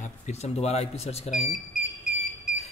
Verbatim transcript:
आप फिर से हम दोबारा आईपी सर्च कराएंगे।